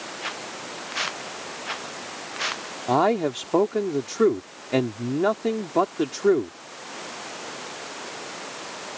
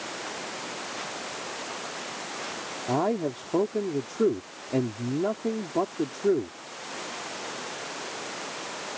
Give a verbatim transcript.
I have spoken the truth, and nothing but the truth.